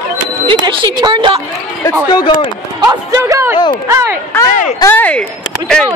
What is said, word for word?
Dude, she turned off. It's oh, still going. Oh, it's still going. Oh. All right. Oh. Hey, hey.